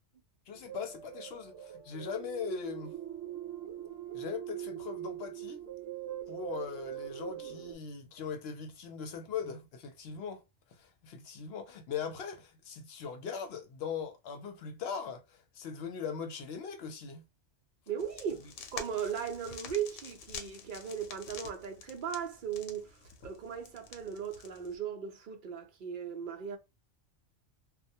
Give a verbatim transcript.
Je sais pas, c'est pas des choses. J'ai jamais, j'ai jamais peut-être fait preuve d'empathie pour euh, les gens qui, qui ont été victimes de cette mode, effectivement. Effectivement. Mais après, si tu regardes, dans un peu plus tard, c'est devenu la mode chez les mecs aussi. Mais oui, comme euh, Lionel Richie qui, qui avait des pantalons à taille très basse, ou euh, comment il s'appelle l'autre là, le joueur de foot là, qui est marié